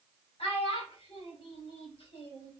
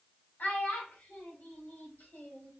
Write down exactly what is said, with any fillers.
I actually need to.